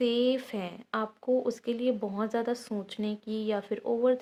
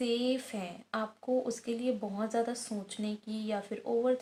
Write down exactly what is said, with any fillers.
safe है, आपको उसके लिए बहुत ज़्यादा सोचने की या फिर ओवर